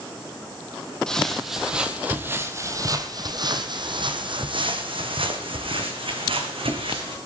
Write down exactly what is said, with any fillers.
(no speech)